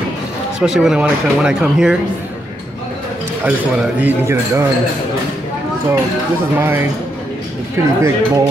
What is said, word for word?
Especially when I want to come when I come here. I just want to eat and get it done. So this is mine. It's a pretty big bowl.